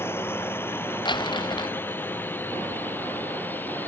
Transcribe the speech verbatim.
(no speech)